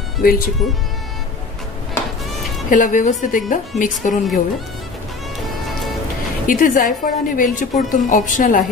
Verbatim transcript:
वेलची पूड. ह्याला व्यवस्थित एकदा मिक्स करून घेऊया. इथे जायफळ आणि वेलची पूड तुम ऑप्शनल आहे.